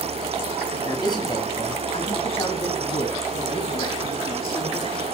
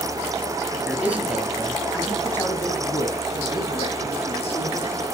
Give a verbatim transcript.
There is a data. I just picked out a bit of wood. This is right.